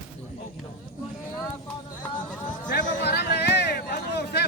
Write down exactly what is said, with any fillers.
સાહેબ આરામ રહે બાબુ સાહેબ